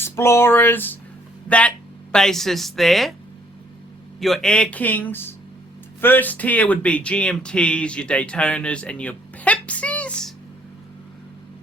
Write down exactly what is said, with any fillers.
Explorers, that basis there. Your Air Kings. First tier would be G M Ts, your Daytonas, and your Pepsis.